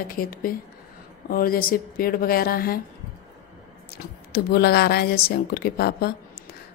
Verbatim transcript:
खेत पे। और जैसे पेड़ वगैरह हैं तो वो लगा रहे हैं, जैसे अंकुर के पापा